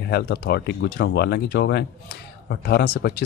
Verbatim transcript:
Health authority Gujranwala की job है। अठारह से पच्चीस